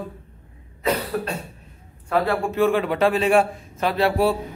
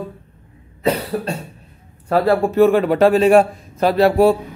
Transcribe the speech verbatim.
साथ में आपको प्योर कट भट्टा मिलेगा, साथ में आपको